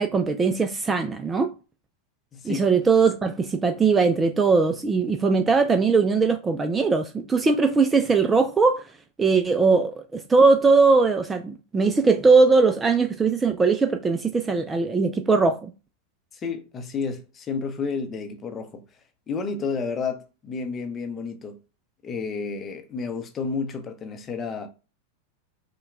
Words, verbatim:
de competencia sana, ¿no? Y Sí, sobre todo participativa entre todos y, y fomentaba también la unión de los compañeros. ¿Tú siempre fuiste el rojo? Eh, o es todo, todo, eh, o sea, me dices que todos los años que estuviste en el colegio perteneciste al, al- al equipo rojo. sí, así es. Siempre fui el de equipo rojo. Y bonito, la verdad. Bien, bien, bien bonito. Eh, me gustó mucho pertenecer a,